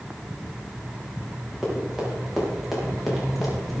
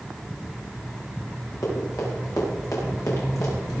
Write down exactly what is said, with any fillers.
(no speech)